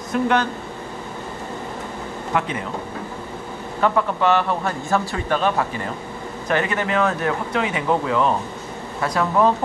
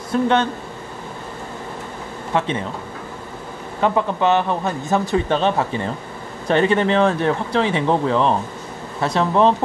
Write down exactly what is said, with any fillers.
순간 바뀌네요. 깜빡깜빡하고 한 이, 삼 초 있다가 바뀌네요. 자, 이렇게 되면 이제 확정이 된 거고요. 다시 한번